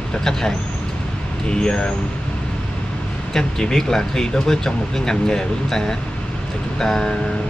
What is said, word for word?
cho khách hàng. Thì uh, các anh chị biết là khi đối với trong một cái ngành nghề của chúng ta thì chúng ta